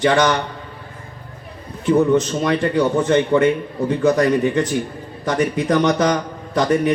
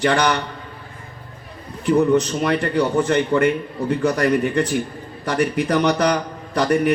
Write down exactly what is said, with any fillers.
যারা কি বলবো সময়টাকে অপচয় করে, অভিজ্ঞতা আমি দেখেছি, তাদের পিতামাতা তাদের